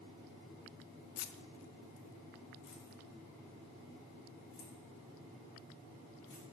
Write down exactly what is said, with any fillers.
(no speech)